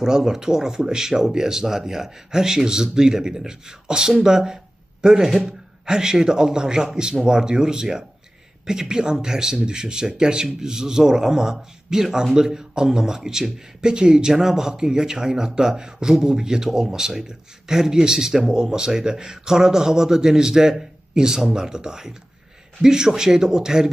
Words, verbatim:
kural var. Tu'raful eşya'u bi ezdadiha. Her şey zıddıyla bilinir. Aslında böyle hep her şeyde Allah'ın Rab ismi var diyoruz ya. Peki bir an tersini düşünsek, gerçi zor ama bir anlık anlamak için. Peki Cenab-ı Hakk'ın ya kainatta rububiyeti olmasaydı, terbiye sistemi olmasaydı, karada, havada, denizde, insanlar da dahil, birçok şeyde o terbiye